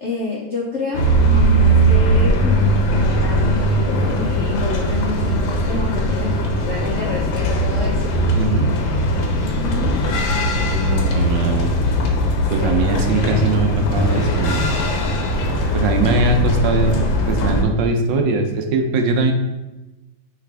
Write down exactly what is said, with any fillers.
Eh, yo creo que más que malinterpretar y volverme emocional, es como realmente respeto todo eso. Pues a mí así casi no me pasa eso. Pues a mí me han costado, pues me han contado historias. Es que pues yo también